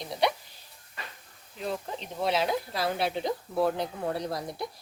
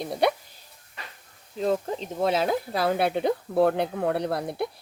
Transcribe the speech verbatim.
yoke ഇതുപോലാണ് round ആയിട്ടൊരു board neck model വന്നിട്ട്